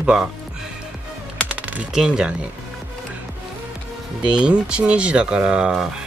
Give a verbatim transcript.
ばいけんじゃねえ。でインチネジだから